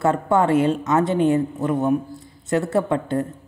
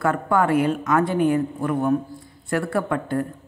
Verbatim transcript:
கற்பாறையில் ஆஞ்சநேயர் உருவம் செதுக்கப்பட்டு